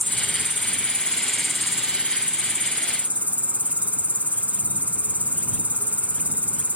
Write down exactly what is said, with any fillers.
(no speech)